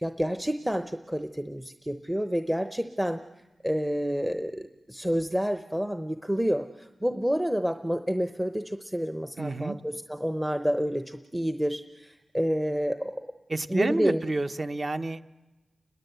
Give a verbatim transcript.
Ya, gerçekten çok kaliteli müzik yapıyor ve gerçekten, eee, sözler falan yıkılıyor. Bu bu arada bak ma MFÖ'de çok severim Hı Mazhar hı. Fuat Özkan. Onlar da öyle çok iyidir. Eee, o ne Eskilere mi bileyim götürüyor seni? Yani